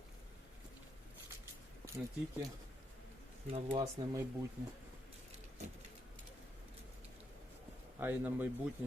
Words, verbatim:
не тільки на власне майбутнє, а й на майбутнє